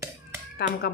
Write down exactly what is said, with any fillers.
ตำกับ